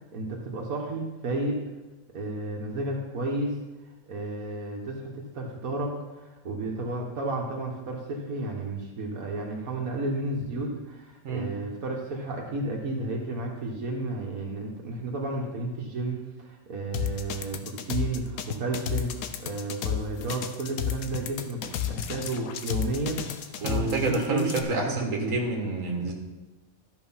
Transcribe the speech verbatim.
انت بتبقى صاحي فايق، آه، مزاجك كويس، آه، تصحى تفطر فطارك. وطبعا طبعا طبعا فطار صحي، يعني مش بيبقى، يعني نحاول نقلل من الزيوت. امم. آه، فطار الصحة أكيد أكيد هيفرق معاك في الجيم، يعني إنت- إحنا طبعا محتاجين في الجيم آه، بروتين وكالسيوم، آه، كربوهيدرات، كل الكلام ده جسمك محتاجه يوميا. انا محتاج ادخله وبالتالي بشكل احسن بكتير من